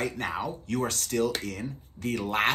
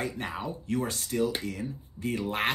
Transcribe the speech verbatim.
Right now, you are still in the last